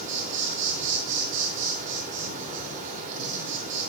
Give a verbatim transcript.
(no speech)